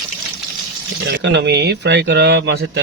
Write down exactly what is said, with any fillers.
এখন আমি ফ্রাই করা মাছের তেল